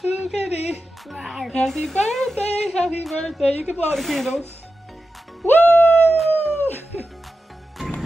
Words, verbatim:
Oh, goody. Happy birthday, happy birthday. You can blow out the candles. Woo!